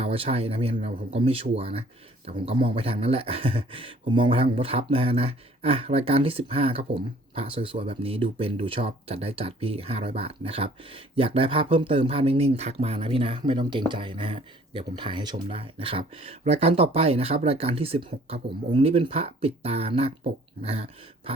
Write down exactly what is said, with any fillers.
ว่าใช่นะพี่นะผมก็ไม่ชัวร์นะแต่ผมก็มองไปทางนั้นแหละ ผมมองไปทางของพระทับนะฮะนะอ่ะรายการที่สิบห้าครับผมพระสวยๆแบบนี้ดูเป็นดูชอบจัดได้จัดพี่ห้าร้อยบาทนะครับอยากได้ภาพเพิ่มเติมภาพนิ่งๆทักมานะพี่นะไม่ต้องเกรงใจนะฮะเดี๋ยวผมถ่ายให้ชมได้นะครับรายการต่อไปนะครับรายการที่สิบหกครับผมองค์นี้เป็นพระปิดตานาคปกนะฮะ